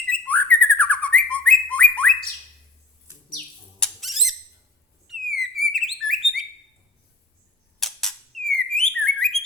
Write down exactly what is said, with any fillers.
(no speech)